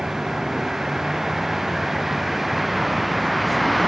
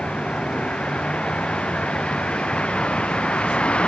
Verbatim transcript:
(no speech)